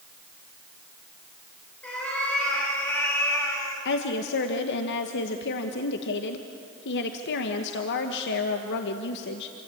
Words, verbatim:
As he asserted, and as his appearance indicated, he had experienced a large share of rugged usage,